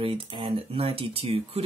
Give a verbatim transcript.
and ninety-two. Could